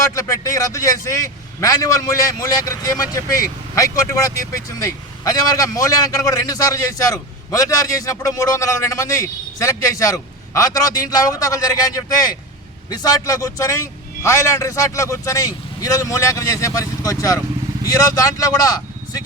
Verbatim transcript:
అందుబాటులో పెట్టి రద్దు చేసి మాన్యువల్ మూల్య మూల్యాంకనం చేయమని చెప్పి హైకోర్టు కూడా తీర్పు ఇచ్చింది. అదే మరిగా మూల్యాంకనం కూడా రెండు సార్లు చేశారు. మొదటిసారి చేసినప్పుడు మూడు వందల రెండు మంది సెలెక్ట్ చేశారు. ఆ తర్వాత దీంట్లో అవకతవకలు జరిగాయని చెప్తే రిసార్ట్లో కూర్చొని హాయ్లాండ్ రిసార్ట్లో కూర్చొని ఈరోజు మూల్యాంకనం చేసే పరిస్థితికి వచ్చారు. ఈరోజు దాంట్లో కూడా